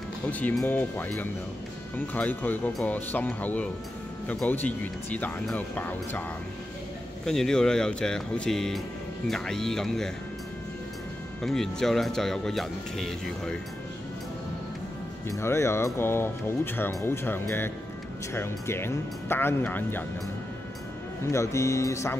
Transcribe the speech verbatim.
好似魔鬼咁樣。咁佢喺佢嗰個心口嗰度有個好似原子彈喺度爆炸。跟住呢度咧有隻好似蟻咁嘅，咁然之後咧就有個人騎住佢，然後咧又有一個好長好長嘅長頸單眼人咁，咁有啲三